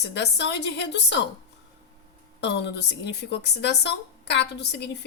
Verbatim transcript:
oxidação e de redução. Ânodo significa oxidação, cátodo significa